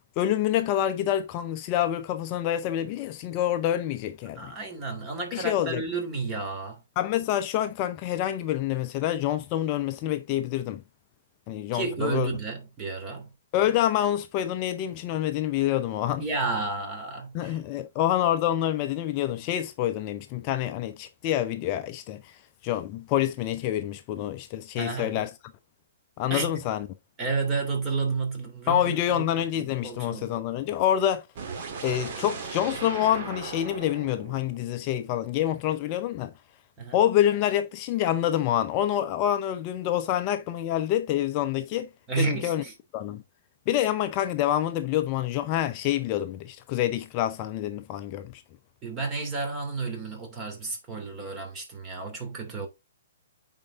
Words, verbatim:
Ölümüne kadar gider kanka, silahı böyle kafasına dayasa bile biliyorsun ki orada ölmeyecek yani. Aynen. Ana Bir şey karakter olacak. ölür mü ya? Ben mesela şu an kanka herhangi bölümde mesela Jon Snow'un ölmesini bekleyebilirdim. Hani Jon Ki Snow öldü öldü. de bir ara. Öldü ama ben onun spoilerını yediğim için ölmediğini biliyordum o an. Ya. O an orada onun ölmediğini biliyordum. Şey spoilerını yemiştim. Bir tane hani çıktı ya video işte. Jon, polis mi ne çevirmiş bunu işte şeyi Aha. söylersen. Anladın mı sen? Evet evet, hatırladım hatırladım. Ben o Çok videoyu çok ondan önce izlemiştim, o konuşuldu. sezondan önce. Orada e, çok Jon Snow'un o an hani şeyini bile bilmiyordum. Hangi dizi şey falan. Game of Thrones biliyordum da. Aha. O bölümler yaklaşınca anladım o an. Onu, o an öldüğümde o sahne aklıma geldi televizyondaki. Dedim ki ölmüş bu adam. Bir de ama kanka devamını da biliyordum. Hani Jon, ha şey biliyordum bir de işte Kuzeydeki Kral sahnelerini falan görmüştüm. Ben Ejderhanın ölümünü o tarz bir spoilerla öğrenmiştim ya. O çok kötü.